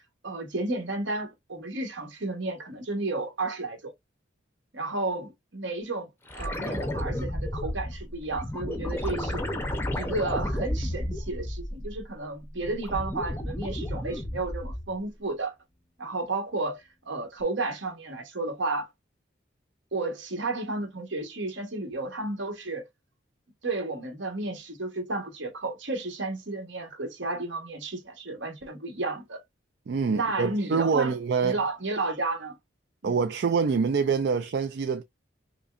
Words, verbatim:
呃，简简单单我们日常吃的面可能真的有二十来种，然后每一种呃面的话，而且它的口感是不一样，所以我觉得这是一个很神奇的事情，就是可能别的地方的话，你们面食种类是没有这么丰富的，然后包括呃口感上面来说的话，我其他地方的同学去山西旅游，他们都是对我们的面食就是赞不绝口，确实山西的面和其他地方面吃起来是完全不一样的。嗯，那我吃过你的话，你你们，老你老家呢？我吃过你们那边的山西的